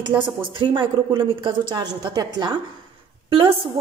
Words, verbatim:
इथला suppose three मायक्रोकुलम इतका जो चार्ज होता त्यातला प्लस